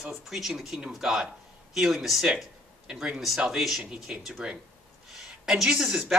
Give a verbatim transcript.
of preaching the kingdom of God, healing the sick, and bringing the salvation he came to bring. And Jesus'